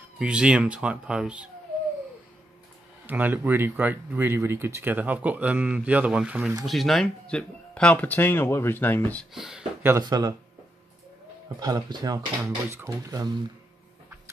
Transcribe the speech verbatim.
museum type pose. And they look really great, really, really good together. I've got um, the other one coming. What's his name? Is it Palpatine or whatever his name is? The other fella. A Palpatine, I can't remember what he's called. Um,